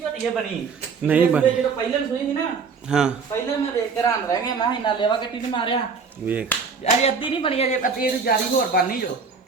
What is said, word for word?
ਝੋਟੀਏ ਬਣੀ ਨਹੀਂ ਬਣੀ ਜਦੋਂ ਪਹਿਲਾਂ ਸੂਈ ਸੀ ਨਾ ਹਾਂ ਪਹਿਲਾਂ ਮੈਂ ਵੇਖ ਕੇ ਰਾਂ ਰਹਿ ਗਿਆ ਮੈਂ ਇੰਨਾ ਲੇਵਾ ਕੱਟੀ ਨਹੀਂ ਮਾਰਿਆ ਵੇਖ ਅਰੇ ਅੱਧੀ ਨਹੀਂ ਬਣੀ ਅਜੇ ਅੱਧੀ ਇਹਨੂੰ ਜਿਆਦਾ ਹੋਰ ਬਣਨੀ ਜੋ